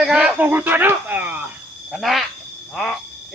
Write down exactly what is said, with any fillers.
Kena. Kena. Oh.